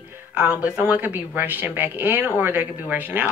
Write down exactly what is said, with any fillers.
Um, but someone could be rushing back in or they could be rushing out.